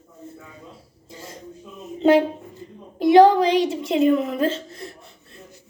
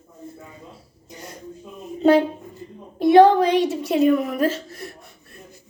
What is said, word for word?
Ben lavaboya gidip geliyorum abi.